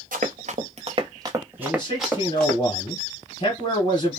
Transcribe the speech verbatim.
In sixteen oh one, Kepler was a